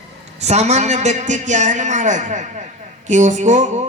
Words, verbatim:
सामान्य व्यक्ति क्या है ना महाराज कि उसको